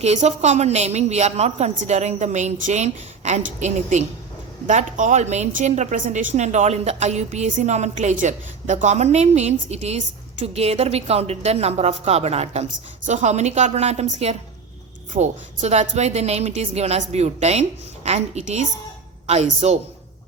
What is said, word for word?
Case of common naming, we are not considering the main chain and anything. That all main chain representation and all in the I U P A C nomenclature. The common name means it is together we counted the number of carbon atoms. So how many carbon atoms here? Four. So that's why the name it is given as butane and it is iso.